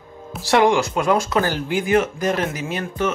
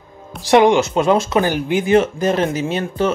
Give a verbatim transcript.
Saludos, pues vamos con el vídeo de rendimiento